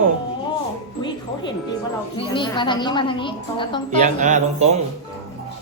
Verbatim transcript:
โอ้วิเขาเห็นตีว่าเรานี่มาทางนี้มาทางนี้แล้วตรงๆยังอ่าตรงๆ